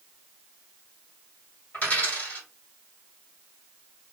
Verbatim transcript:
(no speech)